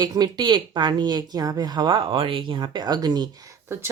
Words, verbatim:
एक मिट्टी, एक पानी, एक यहाँ पे हवा और एक यहाँ पे अग्नि। तो